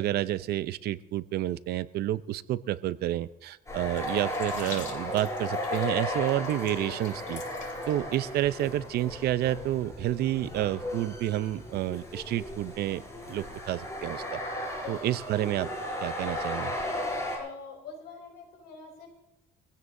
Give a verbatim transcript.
वगैरह जैसे street food पे मिलते हैं, तो लोग उसको प्रेफ़र करें अ, या फिर अ, बात कर सकते हैं ऐसे और भी वेरिएशंस की। तो इस तरह से अगर चेंज किया जाए तो हेल्दी अ, फूड भी हम अ, स्ट्रीट फूड में लुत्फ़ उठा सकते हैं उसका। तो इस बारे में आप क्या कहना चाहेंगे? तो उस बारे में तो मेरा सिर्फ